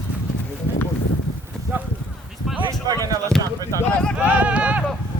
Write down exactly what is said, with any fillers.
Vispār viņš vajag nelasāt pēc tā.